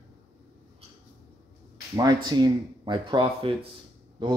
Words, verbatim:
My team, my prophets,